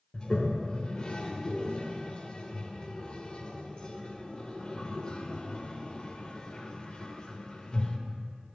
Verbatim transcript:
(no speech)